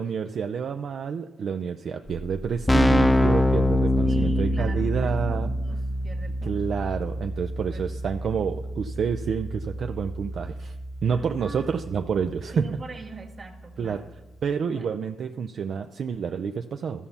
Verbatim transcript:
la universidad le va mal, la universidad pierde prestigio, pierde reconocimiento de Claro, calidad. pierde puntos. Claro, entonces por eso están como, ustedes tienen que sacar buen puntaje. No por Ajá, nosotros, no por ellos. sino por ellos, exacto, Claro, claro. pero Bueno, igualmente funciona similar al IFES pasado.